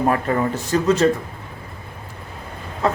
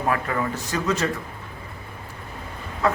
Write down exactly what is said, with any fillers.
మాట్లాడడం అంటే సిగ్గుచేటు.